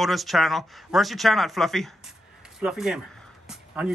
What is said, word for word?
Channel. Where's your channel at, Fluffy? Fluffy Gamer. On